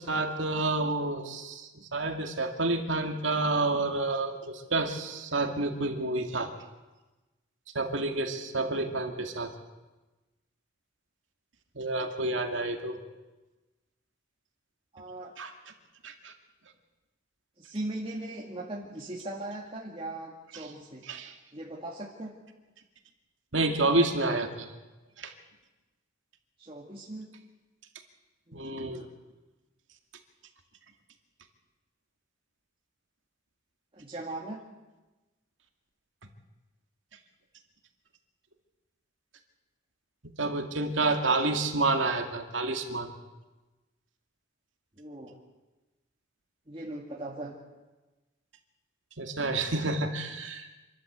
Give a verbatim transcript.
साथ वो शायद सैफ अली खान का और उसका साथ में कोई मूवी था, सैफ अली के सैफ अली खान के साथ, अगर आपको याद आए तो। इसी महीने में मतलब इसी साल आया था या चौबीस में, ये बता सकते हैं? नहीं, चौबीस में आया था। चौबीस में जमानत? अमिताभ बच्चन का तालिस्मान आया था, तालिस्मान। ये नहीं पता था। ऐसा है।